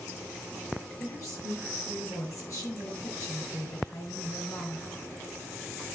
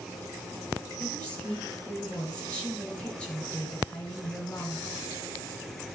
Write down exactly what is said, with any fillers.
Bittersweet three voice, she made a picture through the pain in her mouth.